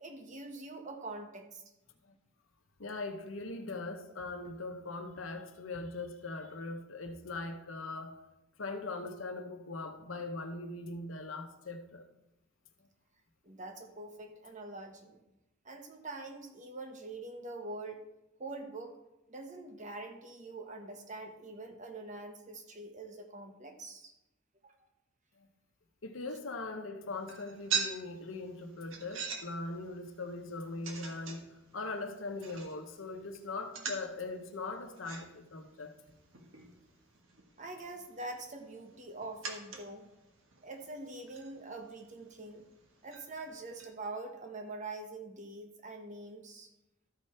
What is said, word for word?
It gives you a context. Yeah, it really does. And without context, we are just uh, drift. It's like uh, trying to understand a book wa- by only reading the last chapter. That's a perfect analogy. And sometimes even reading the whole, whole book doesn't guarantee you understand even a nuanced history is a complex. It is, and it constantly being reinterpreted. Uh, new discoveries are made, and our understanding evolves. So it is not. Uh, it's not a static subject. I guess that's the beauty of it though. It's a living, a breathing thing. It's not just about uh, memorizing dates and names.